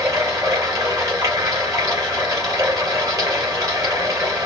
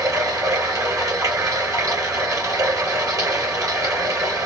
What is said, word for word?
(no speech)